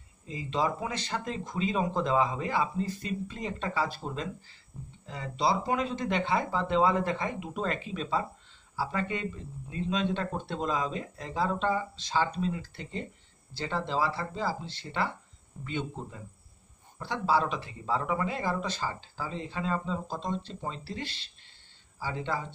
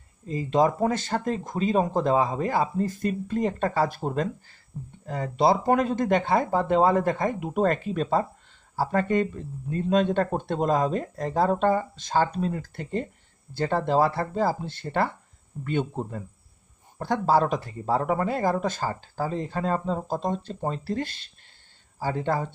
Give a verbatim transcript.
এই দর্পণের সাথে ঘুড়ির অঙ্ক দেওয়া হবে। আপনি সিম্পলি একটা কাজ করবেন, দর্পণে যদি দেখায় বা দেওয়ালে দেখায় দুটো একই ব্যাপার। আপনাকে নির্ণয় যেটা করতে বলা হবে এগারোটা ষাট মিনিট থেকে যেটা দেওয়া থাকবে আপনি সেটা বিয়োগ করবেন, অর্থাৎ বারোটা থেকে, বারোটা মানে এগারোটা ষাট, তাহলে এখানে আপনার কত হচ্ছে পঁয়ত্রিশ, আর এটা হচ্ছে